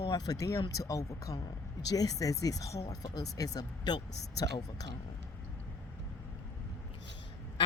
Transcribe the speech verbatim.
hard for them to overcome, just as it's hard for us as adults to overcome.